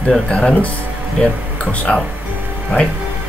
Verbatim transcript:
the currents that goes out, right?